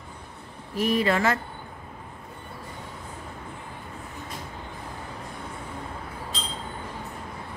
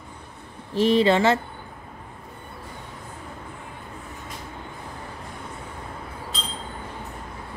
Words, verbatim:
이 donut